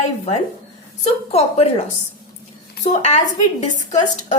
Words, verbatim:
by one. So copper loss. So as we discussed